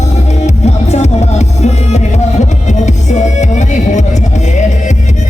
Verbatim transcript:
ทำเจ้าว่าคนในว่าคนคนส่วนอยู่ในหัวใจ